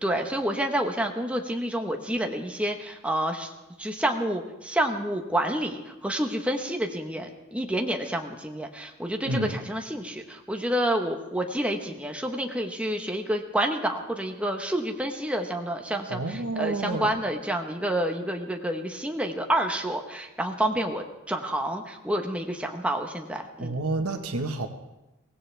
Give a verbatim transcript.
对，所以我现在在我现在的工作经历中，我积累了一些呃，就项目项目管理和数据分析的经验，一点点的项目经验，我就对这个嗯。产生了兴趣。我觉得我我积累几年，说不定可以去学一个管理岗或者一个数据分析的相关相相呃相哦，关的这样的一个一个一个一个一个新的一个二硕，然后方便我转行。我有这么一个想法，我现在嗯。哦，那挺好。